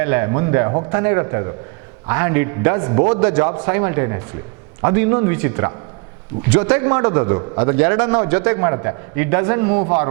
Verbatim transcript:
ಮೇಲೆ ಮುಂದೆ ಹೋಗ್ತಾನೆ ಇರುತ್ತೆ ಅದು. And it does both the job simultaneously. ಅದು ಇನ್ನೊಂದು ವಿಚಿತ್ರ, ಜೊತೆಗೆ ಮಾಡೋದು ಅದು ಅದು ಎರಡನ್ನು ಜೊತೆಗೆ ಮಾಡುತ್ತೆ. It doesn't move forward.